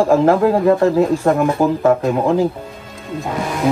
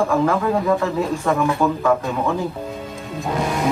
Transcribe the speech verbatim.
Ang number nga gatag ni isa nga makontak kay mo oning